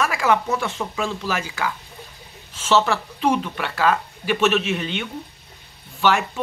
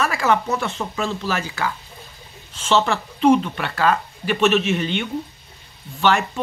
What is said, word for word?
lá naquela ponta soprando pro lado de cá. Sopra tudo pra cá, depois eu desligo, vai